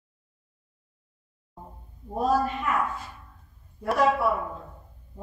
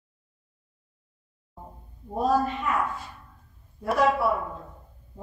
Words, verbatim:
one half 여덟 걸음으로